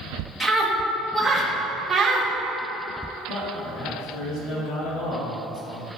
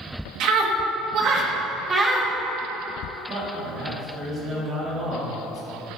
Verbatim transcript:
Ah! What? But perhaps there is no God at all.